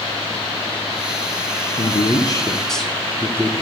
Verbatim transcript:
In the ancients, people